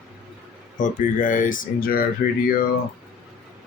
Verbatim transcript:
Hope you guys enjoy our video.